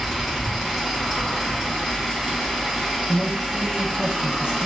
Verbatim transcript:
Make three reflections.